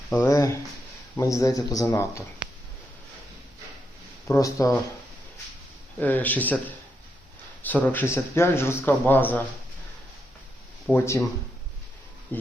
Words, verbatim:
Але мені здається, то занадто. Просто сорок шістдесят п'ять жорстка база, потім